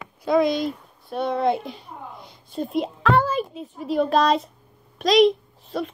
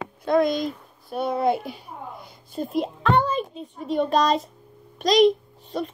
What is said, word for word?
Sorry. It's alright. So if you all like this video, guys, please subscribe.